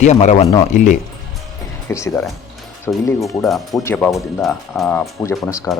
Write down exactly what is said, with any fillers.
ತಿಯ ಮರವನ್ನು ಇಲ್ಲಿ ಇರಿಸಿದ್ದಾರೆ. ಸೊ ಇಲ್ಲಿಗೂ ಕೂಡ ಪೂಜ್ಯ ಭಾವದಿಂದ ಪೂಜೆ ಪುನಸ್ಕಾರ